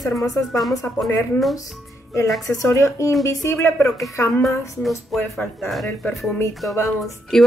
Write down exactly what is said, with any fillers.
Hermosas, vamos a ponernos el accesorio invisible pero que jamás nos puede faltar, el perfumito. Vamos. Y